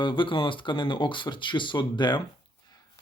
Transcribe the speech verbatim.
Виконано з тканини Оксфорд шістсот де.